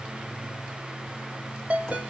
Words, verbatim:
(no speech)